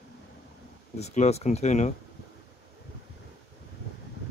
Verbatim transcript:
this glass container.